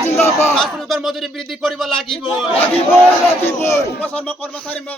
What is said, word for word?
জিন্দাবাদ। মজুরি বৃদ্ধি কৰিব লাগিব।